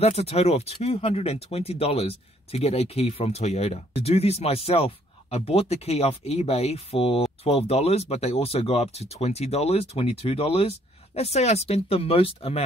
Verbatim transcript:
That's a total of two hundred twenty dollars to get a key from Toyota. To do this myself, I bought the key off eBay for twelve dollars, but they also go up to twenty dollars, twenty-two dollars. Let's say I spent the most amount